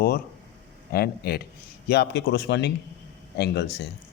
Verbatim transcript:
Four and eight, ये आपके corresponding angles है।